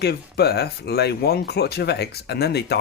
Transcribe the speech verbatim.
give birth, lay one clutch of eggs, and then they die.